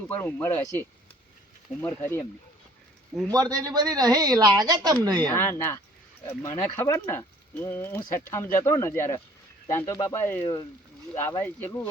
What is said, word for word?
ઉપર ઉંમર હશે ઉંમર ખરી એમની ઉંમર તો એટલી બધી નહીં લાગે તમને ના ના મને ખબર ને હું હું છઠ્ઠામાં જતો ને જ્યારે ત્યાં તો બાપા આવા જેટલું